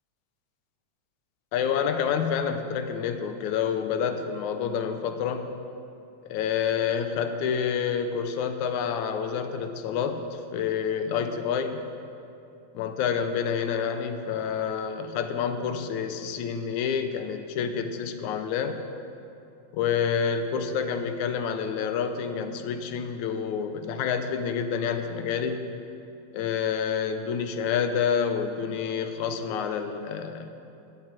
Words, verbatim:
ايوه، انا كمان فعلا في تراك النتورك كده، وبدات في الموضوع ده من فتره. آه، خدت كورسات تبع وزاره الاتصالات في الاي تي اي، منطقه جنبنا هنا يعني. فخدت معاهم كورس سي سي ان اي، كانت شركه سيسكو عاملاه. والكورس ده كان بيتكلم عن الراوتينج اند سويتشنج، ودي حاجه هتفيدني جدا يعني في مجالي. آه، ادوني شهاده وادوني خصم على